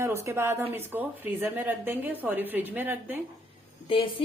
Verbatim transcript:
और उसके बाद हम इसको फ्रीजर में रख देंगे, सॉरी फ्रिज में रख दें। देसी